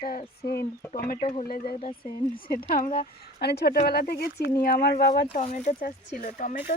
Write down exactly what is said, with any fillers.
একটা Saint, tomato হলে যে একটা সেন্ট, সেটা আমরা মানে ছোটোবেলা থেকে চিনি। আমার বাবা টমেটো চাষ ছিল, টমেটো